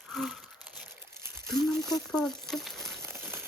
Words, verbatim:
Хто нам попався?